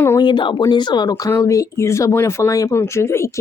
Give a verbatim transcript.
on yedi abonesi var o kanal, bir yüz abone falan yapalım çünkü iki